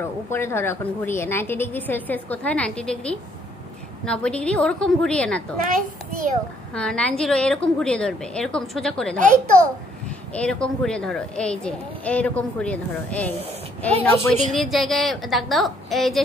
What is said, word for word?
উপরে ধরো এখন ঘুরিয়ে নাইনটি ডিগ্রি সেলসিয়াস কোথায় নাইনটি ডিগ্রি নব্বই ডিগ্রি ওরকম ঘুরিয়ে না তো হ্যাঁ নাইন জিরো এরকম ঘুরিয়ে ধরবে এরকম সোজা করে ধরো এই তো এরকম ঘুরিয়ে ধরো এই যে এইরকম ঘুরিয়ে ধরো এই এই নব্বই ডিগ্রির জায়গায় দাগ দাও এই যে